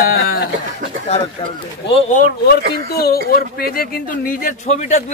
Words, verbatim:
ওর ওর কিন্তু ওর পেজে কিন্তু নিজের ছবিটা